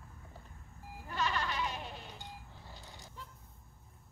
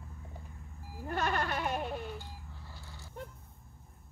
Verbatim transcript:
Nice.